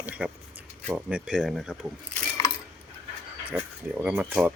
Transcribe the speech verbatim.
นะครับก็ไม่แพงนะครับผมครับเดี๋ยวเรามาถอด